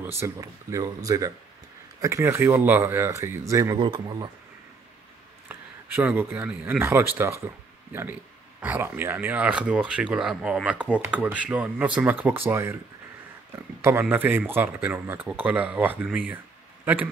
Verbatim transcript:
السيلفر اللي هو زي ده. لكن يا اخي والله يا اخي زي ما اقول لكم والله شلون اقول يعني انحرجت اخذه، يعني حرام يعني اخذه واخ شيء يقول عام او ماك بوك ولا شلون، نفس الماك بوك صاير. طبعا ما في اي مقارنه بينه والماك بوك ولا واحد بالمية، لكن